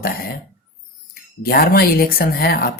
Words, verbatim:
है। ग्यारहवां इलेक्शन है आप